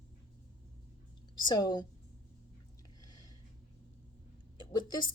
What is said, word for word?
So with this